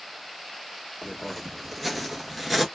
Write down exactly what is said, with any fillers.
recording